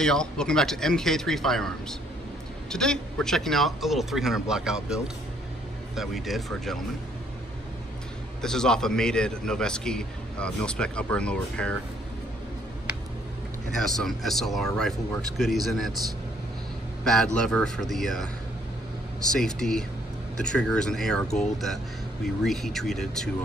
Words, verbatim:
Hey y'all, welcome back to M K three Firearms. Today we're checking out a little three hundred blackout build that we did for a gentleman. This is off a mated Noveske uh, mil-spec upper and lower pair. It has some S L R Rifle Works goodies in it. Bad lever for the uh, safety. The trigger is an A R Gold that we reheat treated to